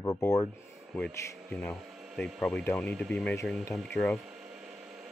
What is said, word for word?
board, which, you know, they probably don't need to be measuring the temperature of.